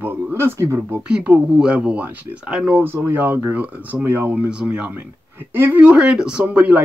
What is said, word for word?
book. Let's keep it a book. People who ever watch this, I know some of y'all girls, some of y'all women, some of y'all men. If you heard somebody like